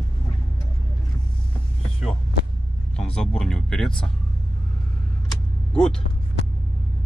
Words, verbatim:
Все. Там забор не упереться. Good.